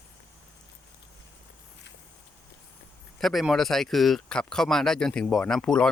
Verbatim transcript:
ถ้าเป็นมอเตอร์ไซค์คือขับเข้ามาได้จนถึงบ่อน้ำพุร้อน